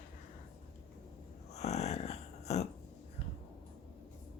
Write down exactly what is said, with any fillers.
Voilà, hop.